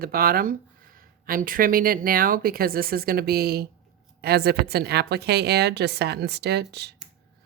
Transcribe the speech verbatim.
the bottom. I'm trimming it now because this is going to be as if it's an applique edge, a satin stitch.